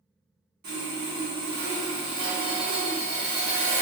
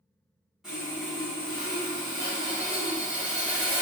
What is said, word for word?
(no speech)